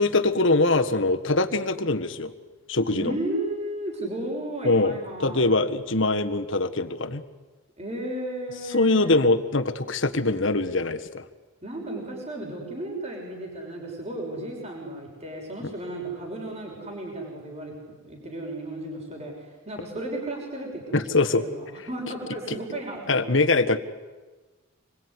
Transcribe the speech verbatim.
そういったところは、その、タダ券が来るんですよ。食事うの。ーん、すごい。はいうん。例えば、はいちまん円分タダ券とかね。い。そういうのでえも、なんか得した気分になるじゃないですか。ー、なんか昔そういえばドキュメンタリーで見てたら、なんかすごいおじいさんがいて、その人がなんか株のなんか神みたいなこと言われ、言ってるような日本人の人で、なんかそれで暮らしてるって言ってましたよ、そうそう。自分は。なんかき、それすき、ごいなってあ、思って。メガネか